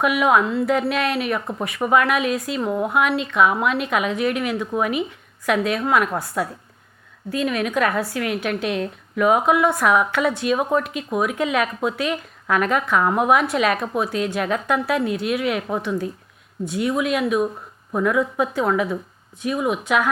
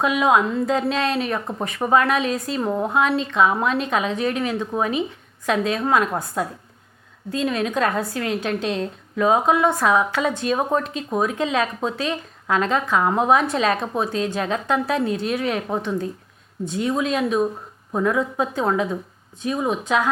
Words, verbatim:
దుఃఖంలో అందరినీ ఆయన యొక్క పుష్పబాణాలు వేసి మోహాన్ని కామాన్ని కలగజేయడం ఎందుకు అని సందేహం మనకు వస్తుంది. దీని వెనుక రహస్యం ఏంటంటే, లోకంలో సకల జీవకోటికి కోరికలు లేకపోతే, అనగా కామవాంఛ లేకపోతే జగత్తంతా నిర్వీర్యం అయిపోతుంది. జీవులు యందు పునరుత్పత్తి ఉండదు. జీవులు ఉత్సాహం